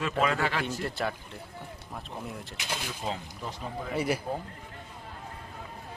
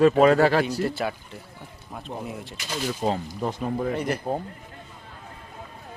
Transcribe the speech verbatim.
পরে দেখাচ্ছি তিনটে চারটে মাছ কমই হয়েছে, কম দশ নম্বরে এই যে কম।